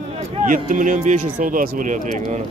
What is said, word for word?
yetti million besh yuz savdosi bo'lyapti ekan.